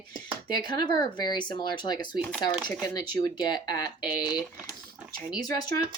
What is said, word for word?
They kind of are very similar to like a sweet and sour chicken that you would get at a Chinese restaurant.